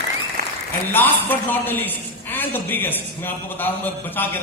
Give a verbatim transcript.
And last but not the least, and the biggest, मैं आपको बता दूं, मैं बचा के